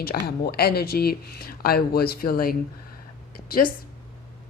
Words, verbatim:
I have more energy. I was feeling just